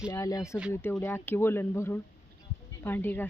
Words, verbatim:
आपल्या आल्या सगळी तेवढी अख्खी वलन भरून भांडी घास